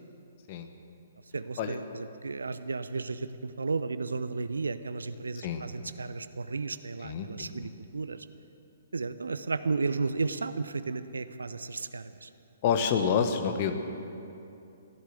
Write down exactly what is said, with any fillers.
sim. Ser ou Olha, seja, quer dizer, porque às às vezes a gente, como falou, ali na zona de Leiria, aquelas empresas que fazem sim, descargas para os rios, têm lá sim, aquelas sim, suiniculturas. Quer dizer, então será que não eles não eles sabem perfeitamente quem é que faz essas descargas? aos celuloses no Rio